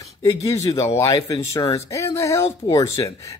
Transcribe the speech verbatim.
It gives you the life insurance and the health portion.